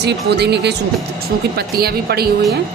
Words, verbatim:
जी पुदीने की सूखी पत्तियाँ भी पड़ी हुई हैं।